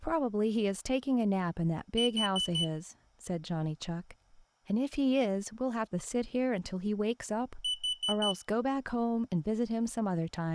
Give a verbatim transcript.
"Probably he is taking a nap in that big house of his," said Johnny Chuck. "And if he is, we'll have to sit here until he wakes up, or else go back home and visit him some other time."